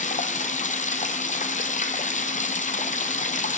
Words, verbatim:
(no speech)